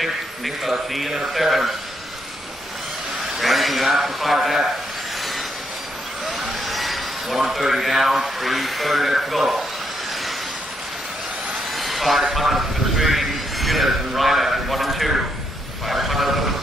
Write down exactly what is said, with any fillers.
Nicola T in the seven. Ranking out beside that. one thirty down, three thirty left to go. Five hundred between Guinness and Ryder, one and two. Five hundred